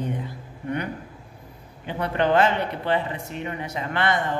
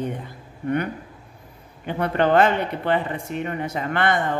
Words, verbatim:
¿Mm? Es muy probable que puedas recibir una llamada